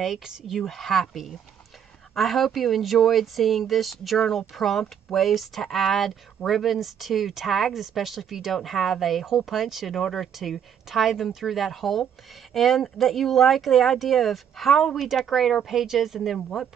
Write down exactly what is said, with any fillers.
makes you happy. I hope you enjoyed seeing this journal prompt, ways to add ribbons to tags, especially if you don't have a hole punch in order to tie them through that hole, and that you like the idea of how we decorate our pages and then what